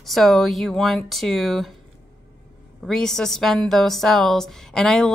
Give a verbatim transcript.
So you want to resuspend those cells. And I